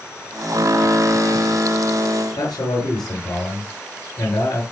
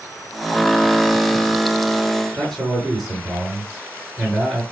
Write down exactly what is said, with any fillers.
That's our decent, darling. And I